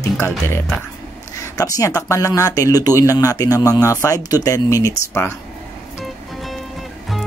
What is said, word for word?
ating kaldereta. Tapos yan, takpan lang natin, lutuin lang natin ng mga five to ten minutes pa.